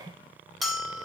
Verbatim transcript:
(no speech)